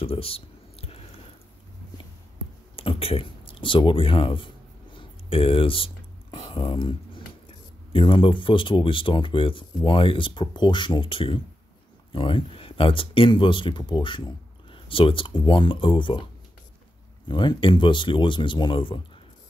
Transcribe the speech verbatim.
to this. Okay, so what we have is, um, you remember, first of all, we start with y is proportional to, all right? Now it's inversely proportional, so it's one over, all right? Inversely always means one over.